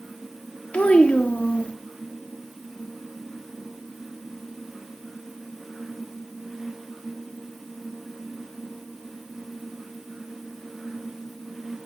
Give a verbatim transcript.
Buyurun.